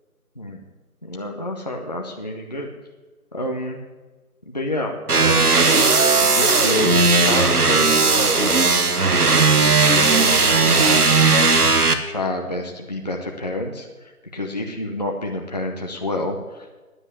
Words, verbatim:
Hmm. No, that's that's really good. Um, but yeah, so try our best to be better parents because if you've not been a parent as well,